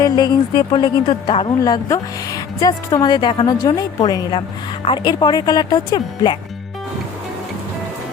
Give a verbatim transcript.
Leggings দিয়ে পরলে কিন্তু দারুণ লাগতো। জাস্ট তোমাদের দেখানোর জন্যই পরে নিলাম। আর এর পরের কালারটা হচ্ছে ব্ল্যাক।